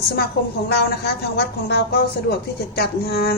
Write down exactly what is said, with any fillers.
สมาคมของเรานะคะทางวัดของเราก็สะดวกที่จะจัดงาน